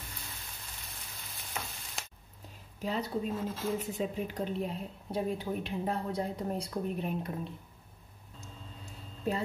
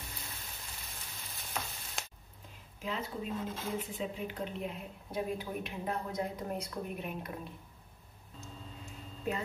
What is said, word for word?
प्याज को भी मैंने तेल से सेपरेट कर लिया है। जब ये थोड़ी ठंडा हो जाए तो मैं इसको भी ग्राइंड करूँगी।